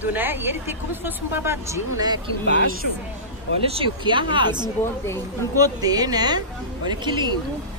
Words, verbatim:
Né? E ele tem como se fosse um babadinho, né? Aqui embaixo. Isso. Olha, Gil, que arraso. Um godê. Um godê, né? Olha que lindo.